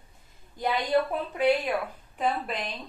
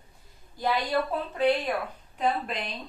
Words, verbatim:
E aí eu comprei, ó, também